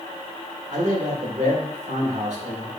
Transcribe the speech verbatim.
I live at the Red Farmhouse in